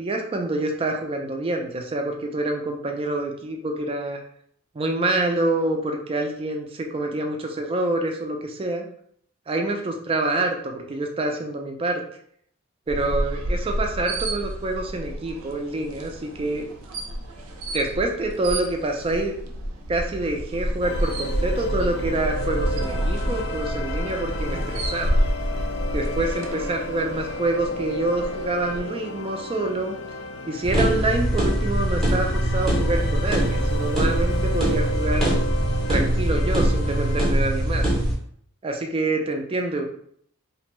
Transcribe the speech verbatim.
es cuando yo estaba jugando bien, ya sea porque tú eras un compañero de equipo que era muy malo, o porque alguien se cometía muchos errores o lo que sea. Ahí me frustraba harto porque yo estaba haciendo mi parte. Pero eso pasa harto con los juegos en equipo, en línea, así que después de todo lo que pasó ahí, casi dejé de jugar por completo todo lo que era juegos en equipo, juegos en línea, porque me estresaba. Después empecé a jugar más juegos que yo jugaba a mi ritmo, solo. Y si era online, por último no estaba forzado a jugar con alguien, sino normalmente podía jugar tranquilo yo, sin depender de nadie más. Así que te entiendo.